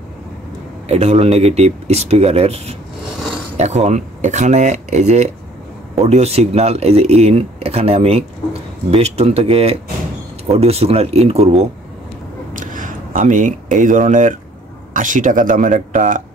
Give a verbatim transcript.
এটা হলো নেগেটিভ স্পিকারের। এখন এখানে এই যে অডিও সিগন্যাল, এই যে ইন, এখানে আমি বেস টোন থেকে অডিও সিগন্যাল ইন করব। আমি এই ধরনের আশি টাকা দামের একটা